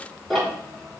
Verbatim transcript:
(no speech)